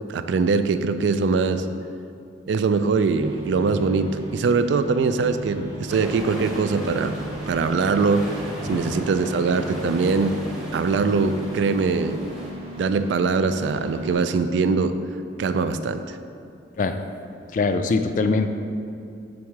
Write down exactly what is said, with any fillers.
aprender, que creo que es lo más, es lo mejor y, y lo más bonito. Y sobre todo también sabes que estoy aquí cualquier cosa para, para hablarlo, si necesitas desahogarte también, hablarlo, créeme, darle palabras a, a lo que vas sintiendo calma bastante. Claro, claro, sí, totalmente.